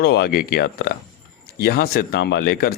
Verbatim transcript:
आगे की यात्रा। यहाँ से तांबा लेकर